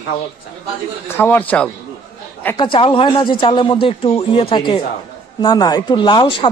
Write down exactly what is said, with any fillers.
খাওয়ার চাল। একটা চাল হয় না যে চালের মধ্যে একটু ইয়ে থাকে, না না একটু লাল